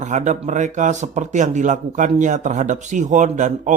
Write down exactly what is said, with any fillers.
terhadap mereka seperti yang dilakukannya terhadap Sihon dan Og.